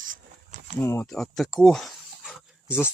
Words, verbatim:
От, а таку